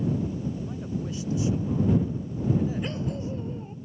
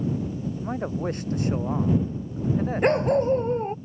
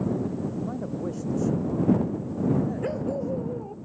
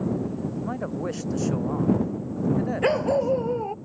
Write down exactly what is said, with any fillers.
You might have wished to show off, but the pedestrians